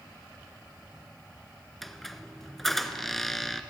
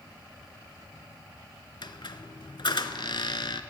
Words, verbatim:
(no speech)